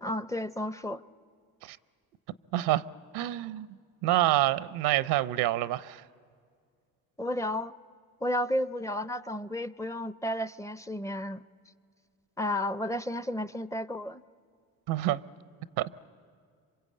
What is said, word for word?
嗯，对，松鼠。哈哈，那那也太无聊了吧？无聊，无聊归无聊，那总归不用待在实验室里面。哎呀，我在实验室里面真是待够了。